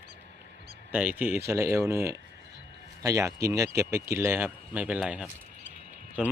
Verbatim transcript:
แต่ที่อิสราเอลนี่ถ้าอยากกินก็เก็บไปกินเลยครับไม่เป็นไรครับ